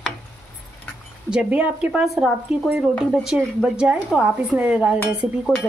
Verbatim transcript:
जब भी आपके पास रात की कोई रोटी बचे बच जाए तो आप इस रेसिपी को